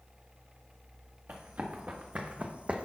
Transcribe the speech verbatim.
(no speech)